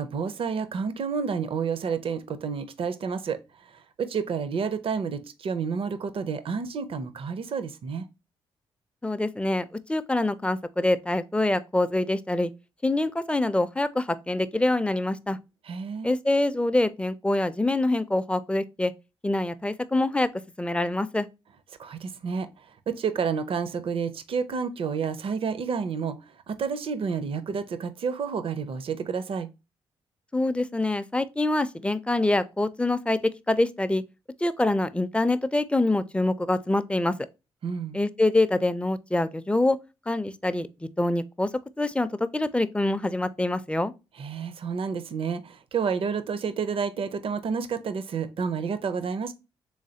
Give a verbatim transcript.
防災や環境問題に応用されていることに期待してます。宇宙からリアルタイムで地球を見守ることで安心感も変わりそうですね。そうですね。宇宙からの観測で台風や洪水でしたり、森林火災などを早く発見できるようになりました。へえ。衛星映像で天候や地面の変化を把握できて、避難や対策も早く進められます。すごいですね。宇宙からの観測で地球環境や災害以外にも新しい分野で役立つ活用方法があれば教えてください。そうですね。最近は資源管理や交通の最適化でしたり、宇宙からのインターネット提供にも注目が集まっています。うん。衛星データで農地や漁場を管理したり、離島に高速通信を届ける取り組みも始まっていますよ。へえ、そうなんですね。今日はいろいろと教えていただいてとても楽しかったです。どうもありがとうございました。